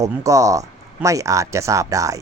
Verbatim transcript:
ผมก็ไม่อาจจะทราบได้